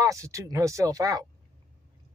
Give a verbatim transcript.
prostituting herself out.